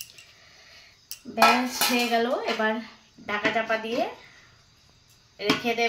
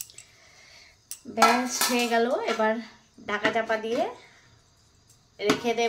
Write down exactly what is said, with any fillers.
ব্যাস হয়ে গেল। এবার ঢাকা চাপা দিয়ে রেখে দেব।